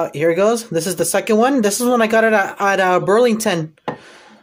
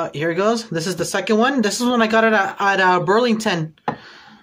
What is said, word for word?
Uh, here it goes. This is the second one. This is when I got it at, at uh, Burlington.